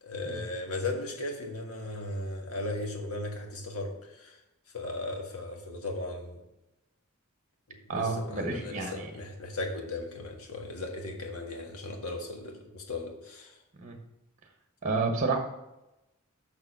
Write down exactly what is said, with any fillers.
آه، ما زال مش كافي ان انا الاقي شغلانه كحديث تخرج. ف... ف... فده طبعا لسه اه ما- انا لسه يعني. مح- محتاج قدام كمان شويه زقتين كمان يعني عشان اقدر اوصل للمستوى ده. مم. آه بصراحة